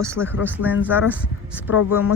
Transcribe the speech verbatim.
рослих рослин. Зараз спробуємо